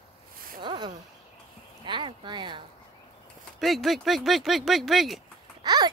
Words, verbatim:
Uh-uh. Got a fire. Big, big, big, big, big, big, big. Ouch!